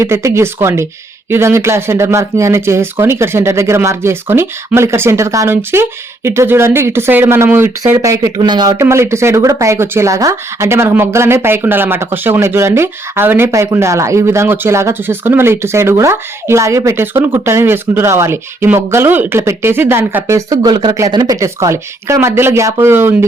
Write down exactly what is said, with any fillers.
అయితే గీసుకోండి. ఈ విధంగా ఇట్లా సెంటర్ మార్కింగ్ అనేది చేసుకొని ఇక్కడ సెంటర్ దగ్గర మార్క్ చేసుకొని మళ్ళీ ఇక్కడ సెంటర్ కా నుంచి ఇటు చూడండి, ఇటు సైడ్ మనము ఇటు సైడ్ పైకి పెట్టుకున్నాం కాబట్టి మళ్ళీ ఇటు సైడ్ కూడా పైకి వచ్చేలాగా, అంటే మనకు మొగ్గలు అనేవి పైకి ఉండాలన్నమాట. కొత్తగా ఉన్నాయి చూడండి, అవన్నీ పైకి ఉండాలా. ఈ విధంగా వచ్చేలాగా చూసేసుకొని మళ్ళీ ఇటు సైడ్ కూడా ఇలాగే పెట్టేసుకొని కుట్ట అనేది వేసుకుంటూ రావాలి. ఈ మొగ్గలు ఇట్లా పెట్టేసి దాన్ని కప్పేస్తూ గొలుకర క్లాత్ అని పెట్టేసుకోవాలి. ఇక్కడ మధ్యలో గ్యాప్ ఉంది